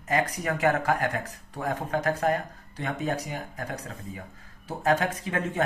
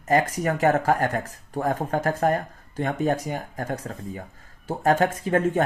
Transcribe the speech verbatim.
X की जगह क्या रखा, एफ एक्स, तो एफ ऑफ एफ एक्स आया, तो यहाँ पे एक्स एफ एक्स रख दिया। तो एफ एक्स की वैल्यू क्या